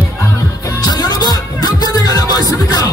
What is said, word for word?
자, 여러분, 몇 개 돼가나 보겠습니까?